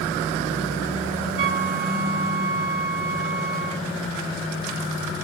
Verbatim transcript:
(no speech)